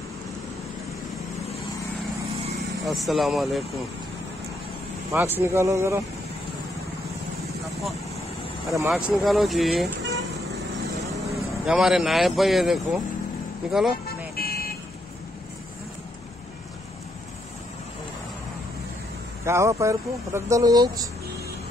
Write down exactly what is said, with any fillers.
अस्सलाम वालेकुम। मार्क्स निकालो जरा। अरे मार्क्स निकालो जी। हमारे नायब भाई है, देखो निकालो। क्या हुआ पैर को? रख दो यहीं।